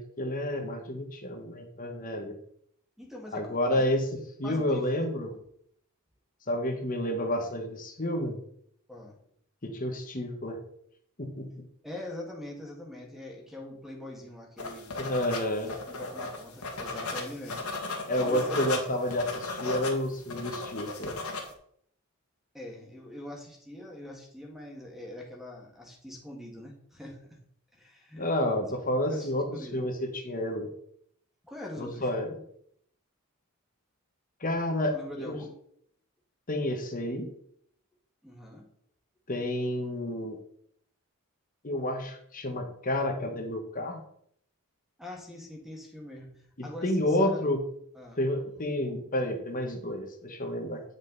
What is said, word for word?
que ele é mais de vinte anos, né? Então é velho. Então, mas Agora, é... esse filme eu lembro... Sabe o que, que me lembra bastante desse filme? Ah. Que tinha o Stifler. É, exatamente, exatamente. É, que é o playboyzinho lá que ele... É, é o outro que eu gostava de assistir, era o filme do Stifler. É, eu, eu assistia, eu assistia, mas era aquela... Assistia escondido, né? Não, só falando assim, outros filmes que tinha ele. Qual era os outros filmes? Cara, eu... tem esse aí. Uhum. Tem... Eu acho que chama Cara, Cadê Meu Carro? Ah, sim, sim, tem esse filme mesmo. E Agora, tem outro... Ah. Tem, tem... Peraí, tem mais dois. Deixa eu lembrar aqui.